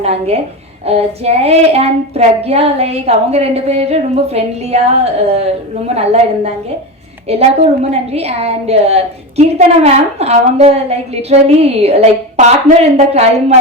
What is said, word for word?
நாங்க Jai and Pragya like அவங்க ரெண்டு பேரும் ரொம்ப ஃப்ரெண்ட்லியாக ரொம்ப நல்லா இருந்தாங்க. எல்லாருக்கும் ரொம்ப நன்றி. அண்ட் கீர்த்தனா மேம் அவங்க லைக் லிட்ரலி லைக் பார்ட்னர் இந்த கிரைம்